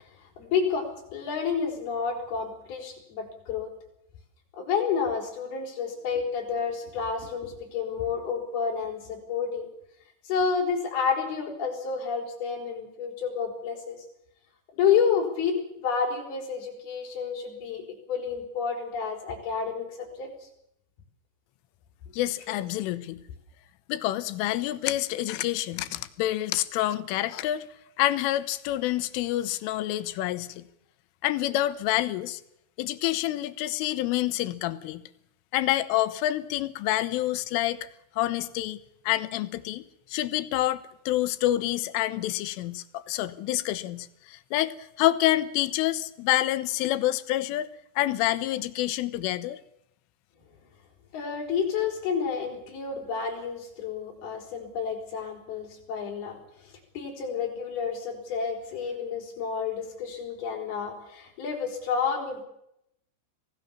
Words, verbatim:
Because learning is not competition but growth. When uh, students respect others, classrooms become more open and supportive. So, this attitude also helps them in future workplaces. Do you feel value based education should be equally important as academic subjects? Yes, absolutely. Because value based education builds strong character and helps students to use knowledge wisely. And without values, education literacy remains incomplete. And I often think values like honesty and empathy should be taught through stories and decisions uh, sorry discussions, like how can teachers balance syllabus pressure and value education together. Uh, teachers can uh, include values through uh, simple examples while uh, teaching regular subjects. Even a small discussion can uh, leave a strong